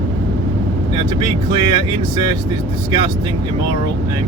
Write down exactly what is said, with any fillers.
Now, to be clear, incest is disgusting, immoral and